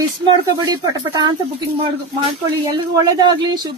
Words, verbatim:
Miss ಮಾಡ್ಕೋಬೇಡಿ, ಪಟ ಪಟ ಅಂತ ಬುಕಿಂಗ್ ಮಾಡ್ಕೊಳ್ಳಿ. ಎಲ್ರಿಗೂ ಒಳ್ಳೇದಾಗ್ಲಿ. ಶುಭ